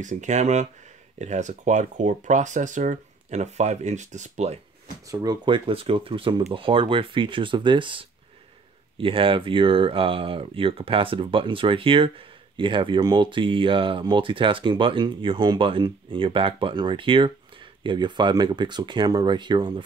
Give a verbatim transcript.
Decent camera. It has a quad-core processor and a five inch display. So real quick, let's go through some of the hardware features of this. You have your uh, your capacitive buttons right here. You have your multi uh, multitasking button, your home button, and your back button right here. You have your five megapixel camera right here on the